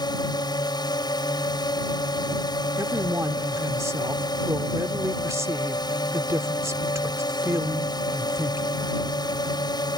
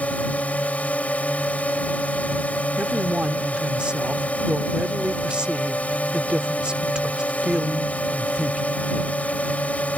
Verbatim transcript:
Everyone in himself will readily perceive the difference betwixt feeling and thinking.